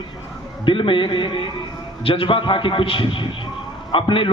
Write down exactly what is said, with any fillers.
दिल में एक जज्बा था कि कुछ अपने